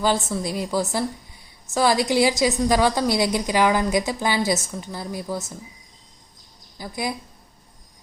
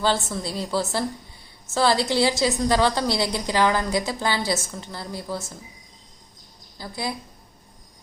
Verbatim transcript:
ఇవ్వాల్సి ఉంది మీ person. So అది క్లియర్ చేసిన తర్వాత మీ దగ్గరికి రావడానికి అయితే ప్లాన్ చేసుకుంటున్నారు మీ పర్సన్. ఓకే,